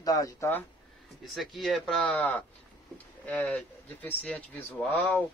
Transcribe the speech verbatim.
Tá? Isso aqui é para é, deficiente visual,